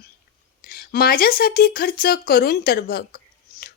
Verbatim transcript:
माझ्यासाठी खर्च करून तर बघ.